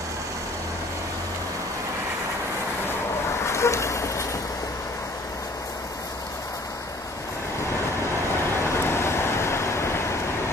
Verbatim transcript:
(no speech)